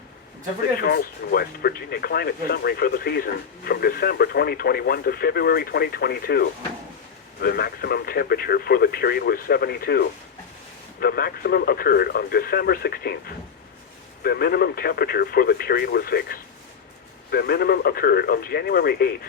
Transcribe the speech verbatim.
The Charleston, West Virginia climate summary for the season from December twenty twenty-one to February twenty twenty-two. The maximum temperature for the period was seventy-two. The maximum occurred on December sixteenth. The minimum temperature for the period was six. The minimum occurred on January eighth.